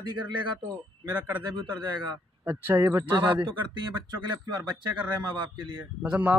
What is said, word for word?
शादी कर लेगा तो मेरा कर्जा भी उतर जाएगा। अच्छा, ये बच्चे शादी तो करती हैं बच्चों के लिए, अब की बार बच्चे कर रहे हैं माँ बाप के लिए, मतलब माँ